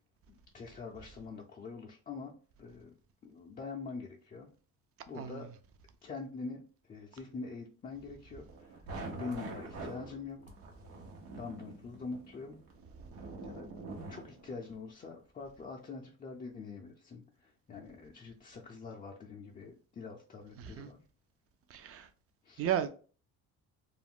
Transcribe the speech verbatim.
tekrar başlaman da kolay olur ama e, dayanman gerekiyor. Burada Anladım. kendini, e, zihnini eğitmen gerekiyor. Yani benim ihtiyacım yok. Ben bunsuz da mutluyum. Ya da çok ihtiyacın olursa farklı alternatifler de deneyebilirsin. Yani çeşitli sakızlar var, dediğim gibi dil altı tabletleri var. Ya